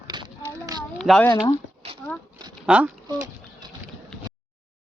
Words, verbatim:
जाऊया ना. हा